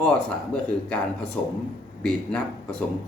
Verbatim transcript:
ข้อสามก็คือการผสมบีทนับผสม